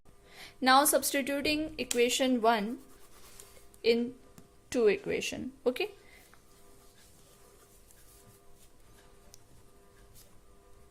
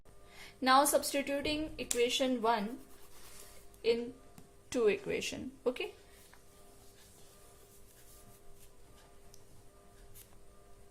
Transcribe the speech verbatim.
Now substituting equation one in two equation. Okay.